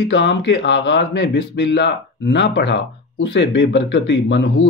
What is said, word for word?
काम के आगाज में बिस्मिल्लाह ना पढ़ा उसे बेबरकती, मनहूस